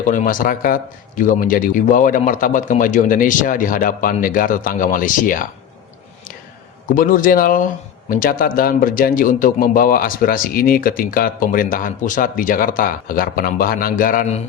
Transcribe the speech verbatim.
ekonomi masyarakat, juga menjadi wibawa dan martabat kemajuan Indonesia di hadapan negara tetangga Malaysia. Gubernur Jenderal mencatat dan berjanji untuk membawa aspirasi ini ke tingkat pemerintahan pusat di Jakarta agar penambahan anggaran